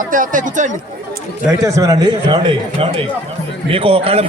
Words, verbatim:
దయచేసి వినండి. మీకు ఒకవేళ